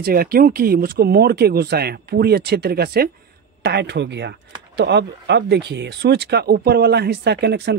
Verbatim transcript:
जगह क्योंकि मुझको मोड़ के घुसाए, पूरी अच्छे तरीके से टाइट हो गया। तो अब अब देखिए स्विच का ऊपर वाला हिस्सा कनेक्शन